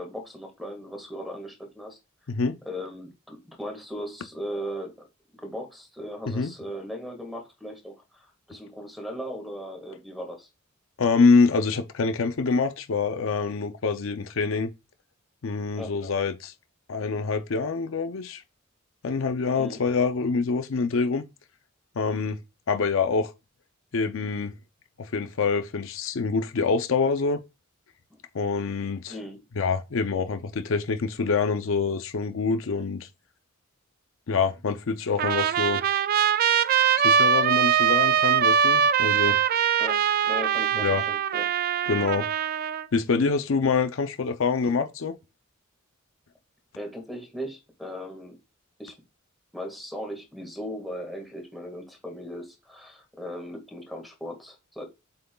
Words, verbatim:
beim Boxen noch bleiben, was du gerade angeschnitten hast. Mhm. Ähm, du, du meintest, du hast äh, geboxt, äh, hast mhm. es äh, länger gemacht, vielleicht auch ein bisschen professioneller oder äh, wie war das? Ähm, also ich habe keine Kämpfe gemacht, ich war äh, nur quasi im Training, hm, Ja, so ja. seit eineinhalb Jahren, glaube ich. Eineinhalb Jahre, Mhm. zwei Jahre, irgendwie sowas um den Dreh rum. Ähm, aber ja, auch eben auf jeden Fall finde ich es eben gut für die Ausdauer so. Und Mhm. ja, eben auch einfach die Techniken zu lernen und so ist schon gut. Und ja, man fühlt sich auch einfach so sicherer, wenn man das so sagen kann, weißt du? Also, Ja, ja, kann ich ja, nachvollziehen. Ja. genau. Wie ist bei dir? Hast du mal Kampfsporterfahrung gemacht so? Äh, tatsächlich nicht. Ähm, ich weiß auch nicht wieso, weil eigentlich meine ganze Familie ist ähm, mit dem Kampfsport seit